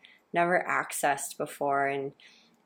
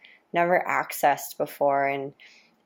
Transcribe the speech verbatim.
never accessed before. And